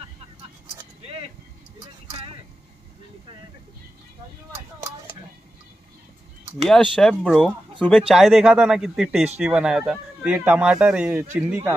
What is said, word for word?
We are chef bro. सुबह चाय देखा था ना कितनी टेस्टी बनाया था। तो ये टमाटर है चिंदी का